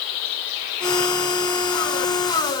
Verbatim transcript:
(no speech)